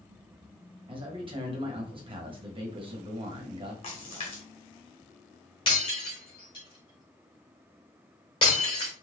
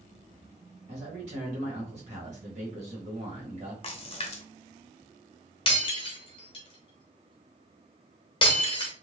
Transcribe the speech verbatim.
As I returned to my uncle's palace, the vapors of the wine got...